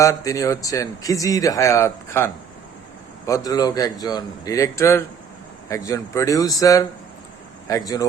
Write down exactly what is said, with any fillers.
তিনি হচ্ছেন খিজির হায়াত খান। ভদ্রলোক একজন ডিরেক্টর, একজন প্রডিউসার, একজন